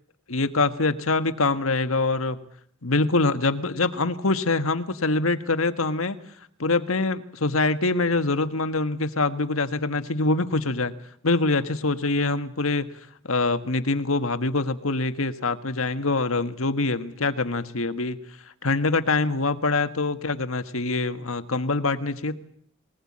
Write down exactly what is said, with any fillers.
ये काफी अच्छा भी काम रहेगा। और बिल्कुल जब जब हम खुश हैं, हम कुछ सेलिब्रेट कर रहे हैं, तो हमें पूरे अपने सोसाइटी में जो जरूरतमंद है उनके साथ भी कुछ ऐसा करना चाहिए कि वो भी खुश हो जाए। बिल्कुल ये अच्छी सोच है। ये हम पूरे अ, नितिन को, भाभी को, सबको लेके साथ में जाएंगे। और अ, जो भी है क्या करना चाहिए, अभी ठंड का टाइम हुआ पड़ा है तो क्या करना चाहिए, अ, कंबल बांटने चाहिए।